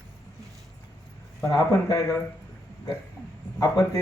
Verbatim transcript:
पण आपण काय करा, आपण ते